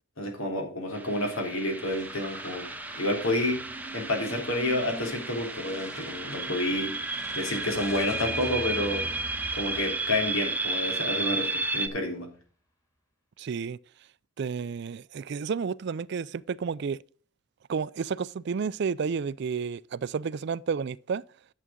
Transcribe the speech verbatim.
Entonces, como, como son como una familia y todo el tema, como igual podí empatizar con ellos hasta cierto punto, obviamente, como no podí decir que son buenos tampoco, pero como que caen bien, como a eso a eso me refiero, tienen carisma. Sí, te- es que eso me gusta también que siempre como que, como esa cosa tiene ese detalle de que a pesar de que son antagonistas,